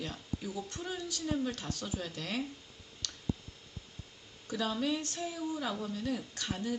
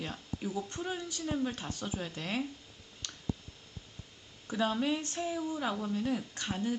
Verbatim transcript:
야, 이거 푸른 시냇물 다 써줘야 돼. 그 다음에 새우라고 하면은 가느다란